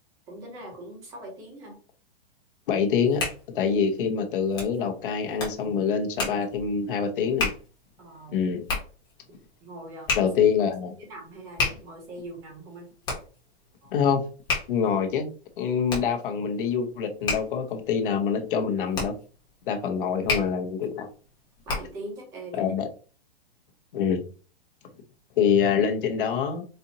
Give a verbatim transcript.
Cũng tính ra là cũng sáu bảy tiếng ha? bảy tiếng á, tại vì khi mà từ ở Lào Cai ăn xong rồi lên Sa-pa thêm hai ba tiếng nữa. Ờ. Ừm. Ngồi, ờ, ngồi Đầu xe tiên là ngồi xe nằm hay là ngồi xe giường nằm không anh? Hông, ngồi chứ, ừm, đa phần mình đi du lịch đâu có công ty nào mà nó cho mình nằm đâu, đa phần ngồi không à làm việc đâu. bảy tiếng chắc ê Ờ, đ ừm. Thì, à, lên trên đó